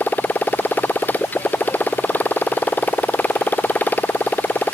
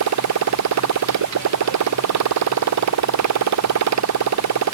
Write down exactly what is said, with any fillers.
(no speech)